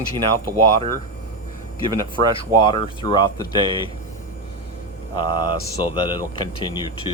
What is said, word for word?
Changing out the water, giving it fresh water throughout the day uh, so that it'll continue to